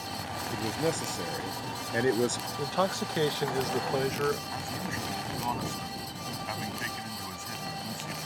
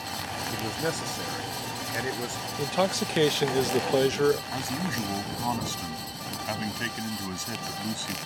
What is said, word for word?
It was necessary, and it was... Intoxication is the pleasure... As usual, Bronstein, having taken into his head that Lucy